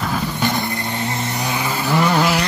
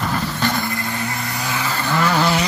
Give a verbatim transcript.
(no speech)